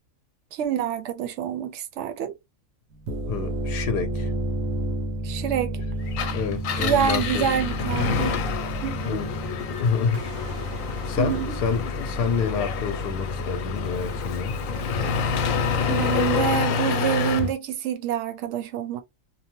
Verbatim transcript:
Kimle arkadaş olmak isterdin? Ee, Shrek. Shrek. Evet, Güzel, Jack Frost. güzel bir tahmin. Evet. Sen, sen, sen neyle arkadaş olmak isterdin bu hayatında? Ben de buz devrindeki Sid'le arkadaş olmak.